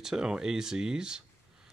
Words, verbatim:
to, or A Zs.